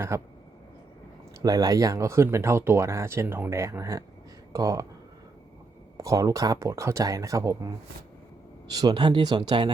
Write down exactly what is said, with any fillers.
นะครับหลายๆอย่างก็ขึ้นเป็นเท่าตัวนะฮะเช่นทองแดงนะฮะก็ขอลูกค้าโปรดเข้าใจนะครับผมส่วนท่านที่สนใจนะ